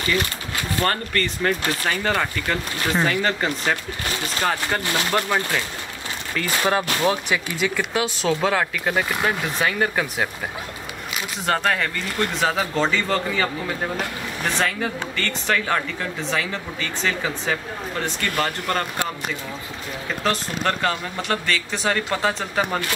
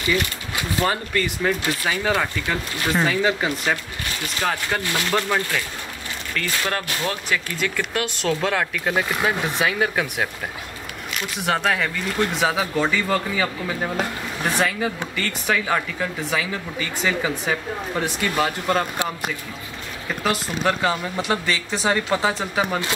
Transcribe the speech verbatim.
के one piece में designer article, designer concept जिसका आजकल नंबर वन ट्रेंड है। पीस पर आप वर्क चेक कीजिए, कितना सोबर आर्टिकल है, कितना डिज़ाइनर कंसेप्ट है। कुछ ज़्यादा हैवी नहीं, कोई ज़्यादा गॉडी वर्क नहीं आपको मिलने वाला है। Designer boutique style article, designer boutique style concept. और इसकी बाजू पर आप काम चेक कीजिए, कितना सुंदर काम है। मतलब देखते सारी पता चलता है मन को